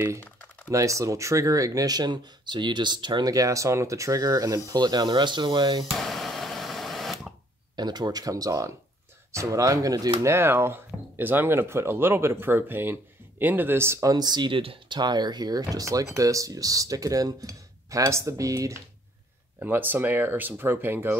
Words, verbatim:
a nice little trigger ignition. So you just turn the gas on with the trigger and then pull it down the rest of the way, and the torch comes on. So what I'm going to do now is I'm going to put a little bit of propane into this unseated tire here, just like this. You just stick it in past the bead and let some air or some propane go.